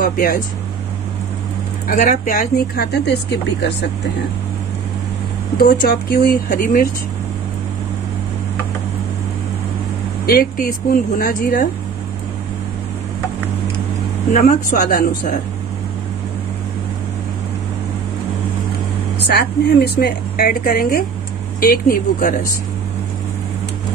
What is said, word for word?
प्याज, अगर आप प्याज नहीं खाते तो स्किप भी कर सकते हैं। दो चॉप की हुई हरी मिर्च, एक टीस्पून भुना जीरा, नमक स्वादानुसार। साथ में हम इसमें ऐड करेंगे एक नींबू का रस।